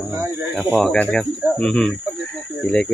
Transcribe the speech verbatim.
พอกันครับอืมทีเล็ก